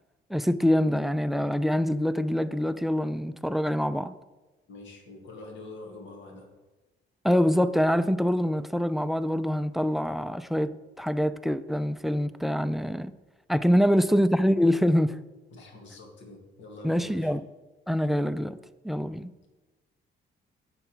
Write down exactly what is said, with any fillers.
ست ايام ده يعني لو اجي انزل دلوقتي اجي لك دلوقتي يلا نتفرج عليه مع بعض. ماشي، وكل واحد يقول رأيه بقى بعدها. ايوه بالظبط، يعني عارف انت برضو لما نتفرج مع بعض برضو هنطلع شوية حاجات كده من فيلم بتاع ن- اكن هنعمل استوديو تحليل للفيلم ده. بالظبط كده، يلا بينا. ماشي يلا. انا جاي لك دلوقتي، يلا بينا.